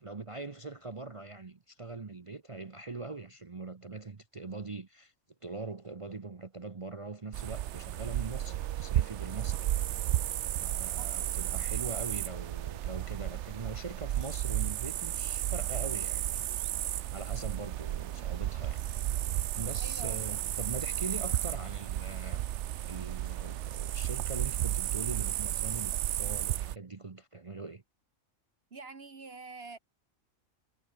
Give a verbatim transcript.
لو متعين في شركة بره يعني بتشتغل من البيت هيبقى حلو قوي، عشان المرتبات انت بتقبضي بالدولار وبتقبضي بمرتبات بره، وفي نفس الوقت شغالة من مصر بتصرفي بالمصري، فبتبقى حلوة قوي لو لو كده. لكن لو شركة في مصر ومن البيت مش فارقة قوي يعني، على حسب برضه صعوبتها يعني. بس ايوه. آه، طب ما تحكي لي اكتر عن ال- ال- الشركة اللي انت كنت بتقولي اللي بتنظمي الاطفال والحاجات دي، كنتوا بتعملوا ايه؟ يعني